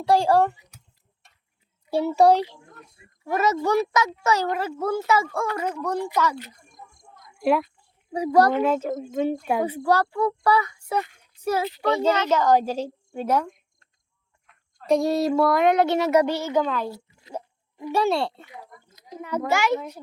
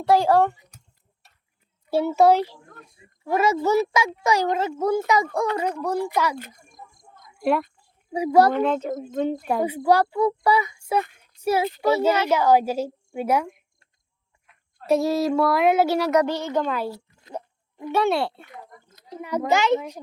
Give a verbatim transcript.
Kintoy oh. Kintoy. Murag buntag toy, murag buntag oh, murag buntag. Hala. Mas gwapo. Murag buntag. Mas gwapo pa sa cellphone. Kay diri da oh, diri bida. Kay mo na lagi na gabi gamay. Gani. Nagay.